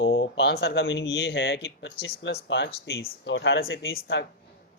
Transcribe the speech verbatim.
तो पाँच साल का मीनिंग ये है कि पच्चीस प्लस पाँच तीस, तो अठारह से तीस तक